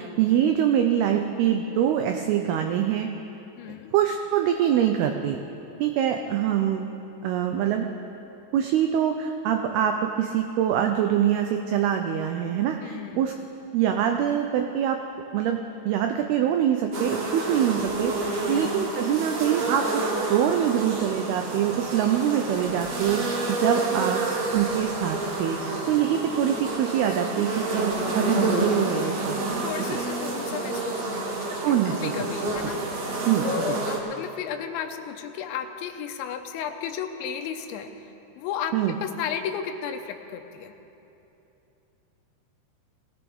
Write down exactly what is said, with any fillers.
ये जो मेरी लाइफ के दो ऐसे गाने हैं, खुश तो देखिए नहीं करते, ठीक है? हम अ, मतलब खुशी तो अब आप किसी को अ, जो दुनिया से चला गया है, है ना? हुँ, हुँ। उस याद करके आप मतलब याद करके रो नहीं सकते, खुश नहीं हो सकते, लेकिन कहीं न कहीं आप उस दौर में ज़रूर चले जाते हो, उस लम्हे में चले जाते हो, जब आप उनके साथ थे। तो यहीं पे थोड़ी-सी खुशी आ जाती है कि चलो अभी वो ज़रूर मेरे थे। थोड़ा-सा जी। सुकून-सा महसूस होता है ना सुकून महसूस कभी-कभी, होता है है। ना? हुँ, तो जी। अ, मतलब फिर अगर मैं आपसे पूछूँ कि आपके हिसाब से आपकी जो प्लेलिस्ट है, वो आपकी हुँ। पर्सनैलिटी को कितना रिफ्लेक्ट करती है?